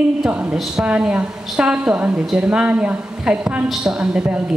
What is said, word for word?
Vinto an de Spania, starto an de Germania, kai panchto an de Belgia.